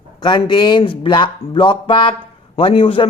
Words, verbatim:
contains black block pack, one user